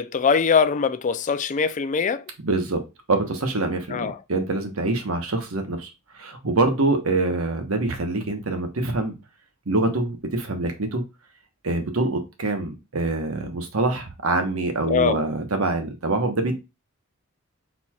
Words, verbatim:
بتغيّر ما بتوصّلش مِيّة في المِيّة؟ بالضبط، ما بتوصّلش لأ مِيّة في المِيّة آه. يعني أنت لازم تعيش مع الشخص ذات نَفْسه، وبرضه آآ ده بيخلّيك أنت لمّا بتفهم لغته، بتفهم لكنته، آآ بتلقُط كام آآ مصطلح عامّي أو آه. تبع ال تبعهم ده بي